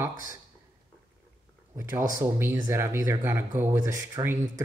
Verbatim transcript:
box, which also means that I'm either going to go with a string